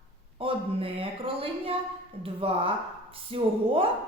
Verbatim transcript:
Одне кроленя, два. Всього